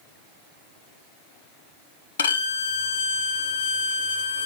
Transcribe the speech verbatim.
(no speech)